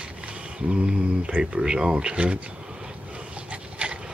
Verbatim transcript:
Mm, paper's altered.